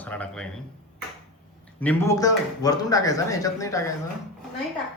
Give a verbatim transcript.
मसाला टाकला आहे. निंबू फक्त वरतून टाकायचा ना, याच्यात नाही टाकायचा. नाही टाक